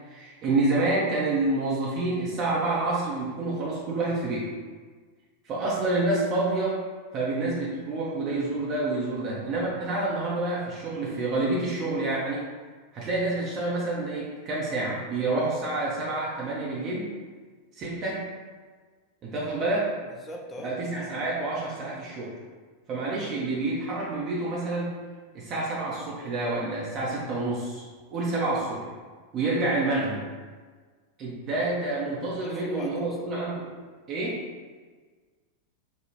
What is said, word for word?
ان زمان كان الموظفين الساعه أربعة العصر بيكونوا خلاص كل واحد في بيته، فاصلا الناس فاضيه، فالناس بتروح وده يزور ده ويزور ده. انما تعالى النهارده بقى في الشغل، في غالبيه الشغل يعني هتلاقي الناس بتشتغل مثلا ايه كام ساعه، بيروحوا الساعه سبعة تمانية بالليل ستة، انت واخد بالك؟ بالظبط اه. تسع ساعات و10 ساعات الشغل. فمعلش اللي بيتحرك من بيته مثلا الساعه سبعة الصبح ده ولا الساعه ستة ونص، قول سبعة الصبح، ويرجع المغرب، ده ده منتظر منه ان هو يكون عنده ايه؟